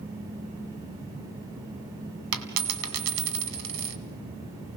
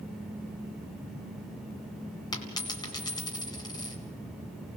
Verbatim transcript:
(no speech)